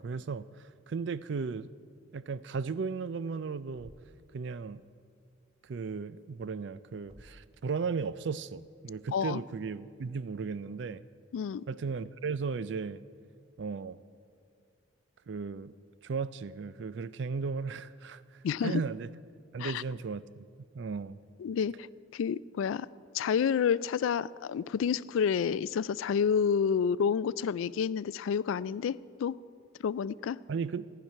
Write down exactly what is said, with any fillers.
그래서 근데 그 약간 가지고 있는 것만으로도 그냥 그 뭐라냐 그 불안함이 없었어. 그때도 어, 그게 왠지 모르겠는데 응, 하여튼은 그래서 이제 어 그 좋았지. 그, 그 그렇게 행동을 하면 안 돼, 안 되지만 좋았지. 어. 근데 그 뭐야 자유를 찾아 보딩 스쿨에 있어서 자유로운 것처럼 얘기했는데 자유가 아닌데 또 들어보니까 아니 그